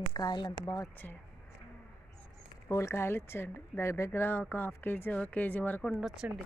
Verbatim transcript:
కాయలు అంత బాగా వచ్చాయి. పూల కాయలు ఇచ్చాయండి. దగ్గర దగ్గర ఒక హాఫ్ కేజీ కేజీ వరకు ఉండొచ్చండి.